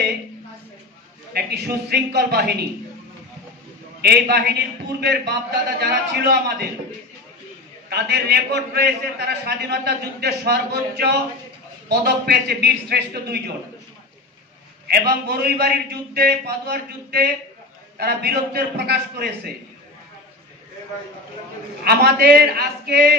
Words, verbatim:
একটি সুশৃঙ্খল বাহিনী। এই বাহিনীর পূর্বের বাপদাদা যারা ছিল আমাদের, তাদের রেকর্ড রয়েছে, তারা স্বাধীনতা যুদ্ধে সর্বোচ্চ পদক পেয়েছে বীর শ্রেষ্ঠ দুইজন, এবং বরুইবাড়ির যুদ্ধে, পাদুয়ার যুদ্ধে তারা বীরত্বের প্রকাশ করেছে। আমাদের আজকে